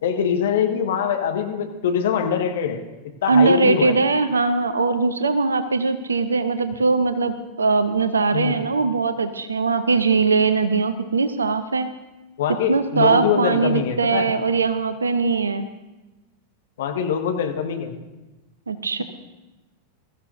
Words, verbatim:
एक रीजन है कि वहाँ अभी भी टूरिज्म अंडररेटेड है, इतना हाइप नहीं हुआ अंडररेटेड है। है, हाँ। और दूसरा वहाँ पे जो चीजें मतलब जो मतलब अ, नज़ारे हैं ना, हम्म। वो बहुत अच्छे हैं। वहाँ की झीलें नदियाँ कितनी साफ है, वहाँ के इतना लोग भी साफ बहुत पानी वेलकमिंग है, दिखता पता है। है, और यहाँ पे नहीं है। वहाँ के लोग बहुत वेलकमिंग है। अच्छा।